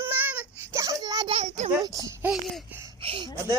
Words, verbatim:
Mama, jangan ada